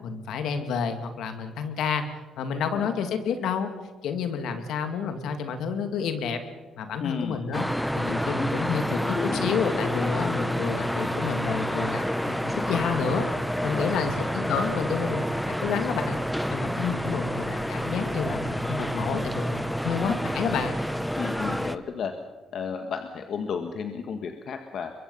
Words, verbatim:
Mình phải đem về hoặc là mình tăng ca, mà mình đâu có nói cho sếp biết đâu. Kiểu như, mình làm sao muốn làm sao cho mọi thứ nó cứ êm đẹp, mà bản thân của mình Ừm. á thì nhiều khi mình cũng hơi tự ti chút xíu, tại vì á mình vừa là người cũng là người, gọi là, xuất gia nữa, mình nghĩ là sẽ có cỡ mình cũng cố gắng á bạn, nhưng mà bản thân của mình cảm giác như là mình không mệt mỏi tại vì mình cũng hơi quá tải á bạn. Ừm, mình hiểu, tức là, ờ, bạn phải ôm đồm thêm những công việc khác và